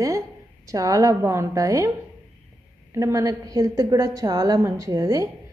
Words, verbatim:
చాలా బాగుంటాయి. అంటే మనకి హెల్త్కి కూడా చాలా మంచిది అది.